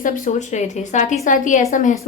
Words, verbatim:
सब सोच रहे थे। साथ ही साथ ये ऐसा महसूस